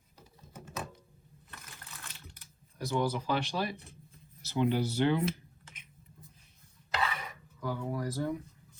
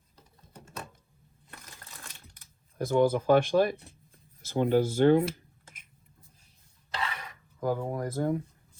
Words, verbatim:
as well as a flashlight. This one does zoom. Love it when they zoom.